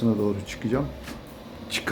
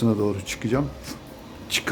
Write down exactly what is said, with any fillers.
doğru çıkacağım. Çık